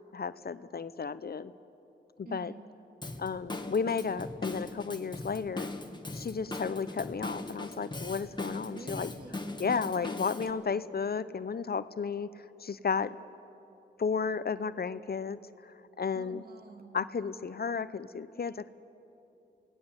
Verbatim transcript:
have said the things that I did. But Mhm. um, we made up, and then a couple of years later, she just totally cut me off, and I was like, "What is going on?" She's like, "Yeah, like blocked me on Facebook and wouldn't talk to me." She's got four of my grandkids, and Mhm. I couldn't see her. I couldn't see the kids. I